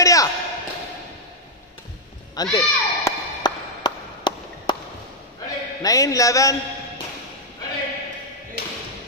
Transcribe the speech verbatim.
అంతే. Nine eleven